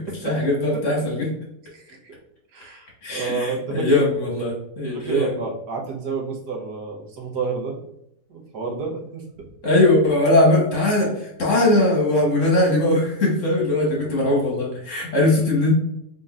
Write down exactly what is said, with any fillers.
الحاجات بتحصل جدا. آه، ايام والله ايام. قعدت تزود مستر مصطفى طاهر ده الحوار ده. ايوه انا عملت تعالى تعالى وناداني بقى. فاهم اللي هو انا كنت مرعوب والله. عارف صوت النت